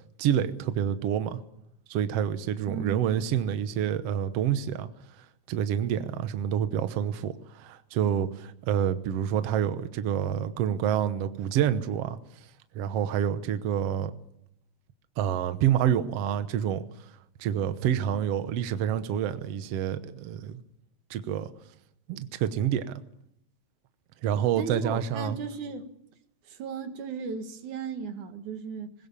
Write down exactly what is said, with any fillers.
积累特别的多嘛，所以它有一些这种人文性的一些呃东西啊，这个景点啊什么都会比较丰富。就呃比如说它有这个各种各样的古建筑啊，然后还有这个呃兵马俑啊这种这个非常有历史非常久远的一些呃这个这个景点，然后再加上就是说就是西安也好，就是